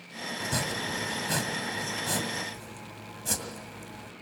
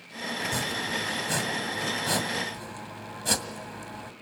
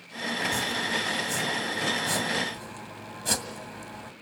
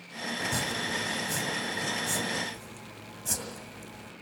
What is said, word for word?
(no speech)